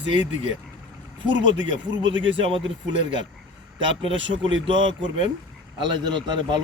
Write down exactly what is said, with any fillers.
এই দিকে পূর্ব দিকে পূর্ব দিকে আমাদের ফুলের গাছ। তা আপনারা সকলেই দোয়া করবেন, আল্লাহ যেন তারা ভালো